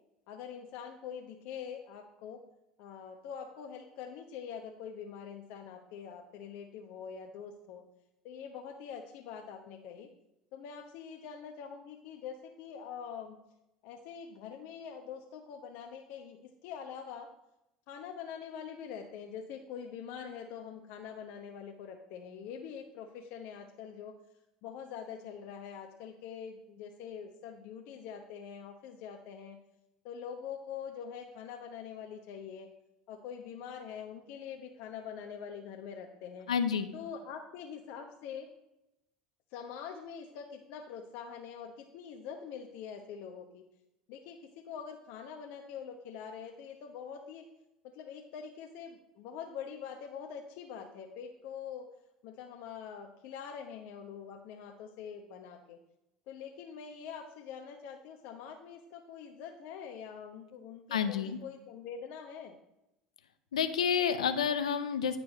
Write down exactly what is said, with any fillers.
अगर इंसान कोई दिखे आपको अ, तो आपको हेल्प करनी चाहिए अगर कोई बीमार इंसान आपके आपके रिलेटिव हो या दोस्त हो। तो ये बहुत ही अच्छी बात आपने कही। तो मैं आपसे ये जानना चाहूँगी कि जैसे कि अ, ऐसे ही घर में दोस्तों को बनाने के ही इसके अलावा खाना बनाने वाले भी रहते हैं। जैसे कोई बीमार है तो हम खाना बनाने वाले को रखते हैं। ये भी एक प्रोफ़ेशन है आजकल जो बहुत ज़्यादा चल रहा है। आजकल के जैसे सब ड्यूटीज़ जाते हैं, ऑफ़िस जाते हैं, तो लोगों को जो है खाना बनाने वाली चाहिए और कोई बीमार है उनके लिए भी खाना बनाने वाले घर में रखते हैं। हाँ जी। तो आपके हिसाब से समाज में इसका कितना प्रोत्साहन है और कितनी इज्जत मिलती है ऐसे लोगों की? देखिए किसी को अगर खाना बना के वो लोग खिला रहे हैं तो ये तो बहुत ही मतलब एक तरीके से बहुत बड़ी बात है, बहुत अच्छी बात है। पेट को मतलब हम अ, खिला रहे हैं वो लोग अपने हाथों से बना के। तो लेकिन मैं ये आपसे जानना चाहती हूँ समाज में इसका कोई इज्जत है या उनको उनके हाँ जी। प्रति कोई संवेदना है? देखिए, अगर हम जैसे